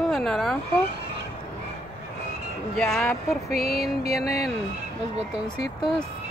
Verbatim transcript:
De naranjo. Ya por fin vienen los botoncitos